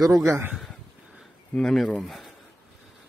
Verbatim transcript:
Дорога на Мирон.